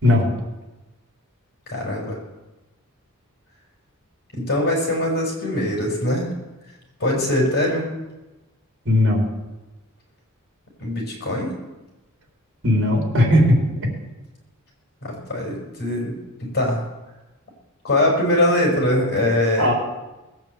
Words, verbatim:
Não. Caramba. Então vai ser uma das primeiras, né? Pode ser Ethereum? Não. Bitcoin? Não. Rapaz, te- tá. Qual é a primeira letra? É A.